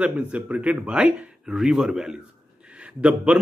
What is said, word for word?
have been separated by river valleys. The Burma